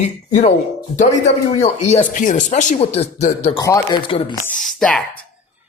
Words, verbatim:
you know, W W E on E S P N, especially with the, the, the card that's going to be stacked.